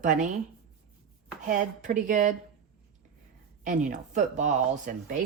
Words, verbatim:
bunny head pretty good. And, you know, footballs and baseball.